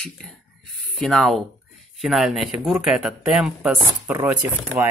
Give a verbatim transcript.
Финал. Финальная фигурка — это Tempest против Twilight.